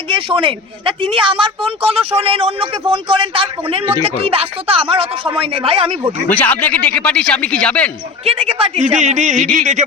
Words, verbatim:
গিয়ে শোনেন, তা তিনি আমার ফোন কলও শোনেন, অন্যকে ফোন করেন, তার ফোনের মধ্যে কি ব্যস্ততা, আমার অত সময় নেই ভাই। আমি ভোট বলছি আপনাকে ডেকে পাঠিয়েছি, আপনি কি যাবেন? কে ডেকে পাঠিয়েছে?